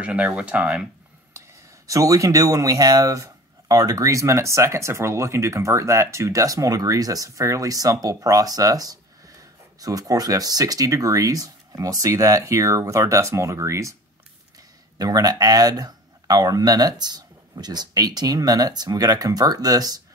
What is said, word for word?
there with time. So what we can do when we have our degrees, minutes, seconds, if we're looking to convert that to decimal degrees, that's a fairly simple process. So of course we have sixty degrees, and we'll see that here with our decimal degrees. Then we're going to add our minutes, which is eighteen minutes, and we've got to convert this